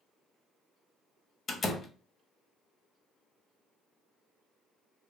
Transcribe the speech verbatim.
(no speech)